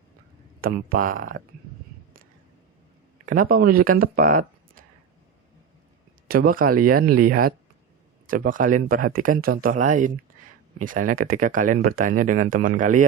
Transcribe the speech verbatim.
tempat. Kenapa menunjukkan tempat? Coba kalian lihat, coba kalian perhatikan contoh lain. Misalnya ketika kalian bertanya dengan teman kalian,